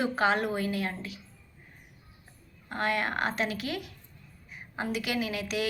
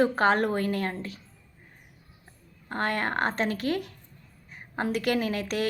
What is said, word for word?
కాళ్ళు పోయినాయండి అతనికి. అందుకే నేనైతే